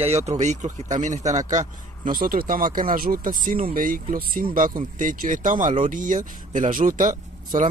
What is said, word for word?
Hay otros vehículos que también están acá. Nosotros estamos acá en la ruta sin un vehículo, sin bajo un techo. Estamos a la orilla de la ruta. Solamente